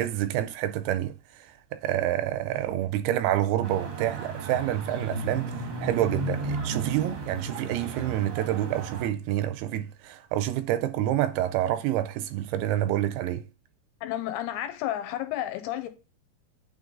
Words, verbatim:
عز كان في حتة تانية. آه وبيتكلم على الغربة وبتاع. لا فعلا فعلا أفلام حلوة جدا. شوفيهم يعني، شوفي أي فيلم من التلاتة دول، أو شوفي اتنين، أو شوفي أو شوفي التلاتة كلهم، هت- هتعرفي وهتحسي بالفرق اللي أنا بقولك عليه. انا انا عارفه حرب ايطاليا